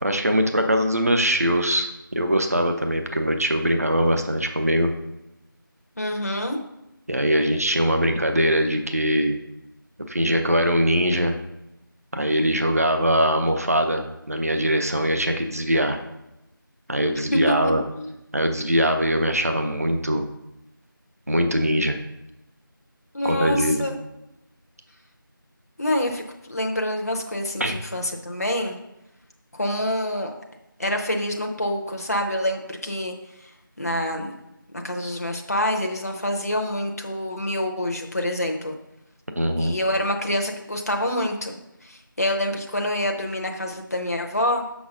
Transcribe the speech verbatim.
Acho que é muito pra casa dos meus tios. E eu gostava também, porque o meu tio brincava bastante comigo. Uhum. E aí a gente tinha uma brincadeira de que eu fingia que eu era um ninja, aí ele jogava a almofada na minha direção e eu tinha que desviar. Aí eu desviava, aí eu desviava e eu me achava muito, muito ninja. Conta disso. Nossa. Não, eu fico lembrando de umas coisas assim de infância também, como era feliz no pouco, sabe? Eu lembro que na, na casa dos meus pais, eles não faziam muito miojo, por exemplo. Uhum. E eu era uma criança que gostava muito. E aí eu lembro que quando eu ia dormir na casa da minha avó,